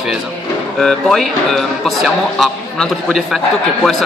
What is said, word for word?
difesa. Eh, poi eh, passiamo a un altro tipo di effetto che può essere